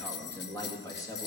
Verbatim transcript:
Collins, enlightened by several